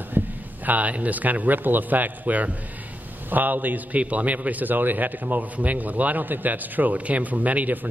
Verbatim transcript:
uh, in this kind of ripple effect where all these people, I mean, everybody says, oh, they had to come over from England. Well, I don't think that's true. It came from many different